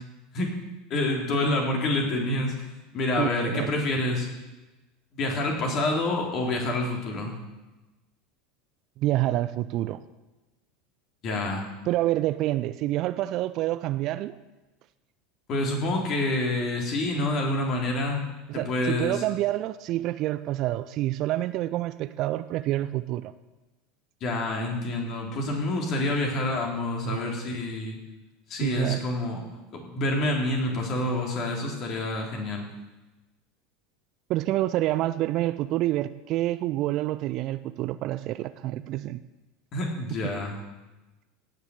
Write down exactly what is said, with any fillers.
Eh, todo el amor que le tenías. Mira, a ver, ¿qué Literal. prefieres? ¿Viajar al pasado o viajar al futuro? Viajar al futuro. Ya. Pero a ver, depende. Si viajo al pasado, ¿puedo cambiarlo? Pues supongo que sí, ¿no? De alguna manera O te sea, si puedo puedes... cambiarlo, sí prefiero el pasado. Si solamente voy como espectador, prefiero el futuro. Ya, entiendo. Pues a mí me gustaría viajar a ambos, a ver si, si es Igual. como verme a mí en el pasado, o sea, eso estaría genial. Pero es que me gustaría más verme en el futuro y ver qué jugó la lotería en el futuro para hacerla acá en el presente. Ya.